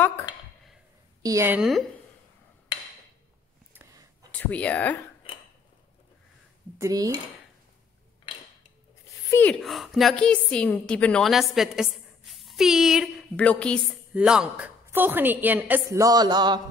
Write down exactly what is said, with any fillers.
een, twee, drie, vier. Nou kan jy sien, die banana split is vier blokkies lank. Volgende een is Lala.